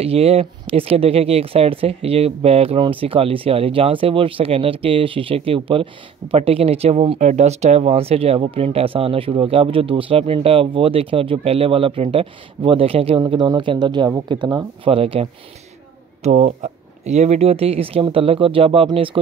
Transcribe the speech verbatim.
ये इसके देखें कि एक साइड से ये बैकग्राउंड सी काली सी आ रही है, जहाँ से वो स्कैनर के शीशे के ऊपर पट्टी के नीचे वो डस्ट है वहाँ से जो है वो प्रिंट ऐसा आना शुरू हो गया। अब जो दूसरा प्रिंट है वो देखें और जो पहले वाला प्रिंट है वो देखें कि उनके दोनों के अंदर जो है वो कितना फ़र्क है। तो ये वीडियो थी इसके मतलब, और जब आपने इसको